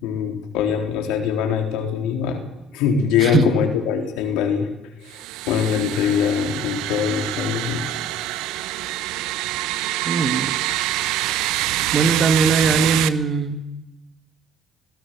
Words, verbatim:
Mm, obviamente, o sea, que van a Estados Unidos, ah, llegan como a este país a invadir. Bueno, ya entre ya en todos los países. Mm. Bueno, también hay alguien en,